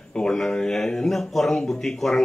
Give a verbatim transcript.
என்ன குரங்கு புத்தி குரங்கு